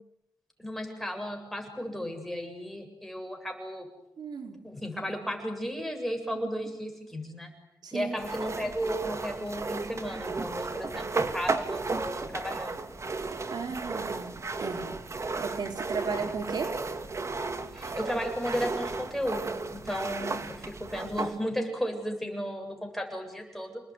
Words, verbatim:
numa escala quatro por dois, e aí eu acabo Hum. enfim, trabalho quatro dias e aí folgo dois dias seguidos, né. E aí Sim. acaba que eu não pego não pego o fim de semana, então, por exemplo, sábado eu tô tô trabalhando. Ah, é. Até você trabalha com o quê? Eu trabalho com moderação de conteúdo, então eu fico vendo muitas coisas, assim, no no computador o dia todo.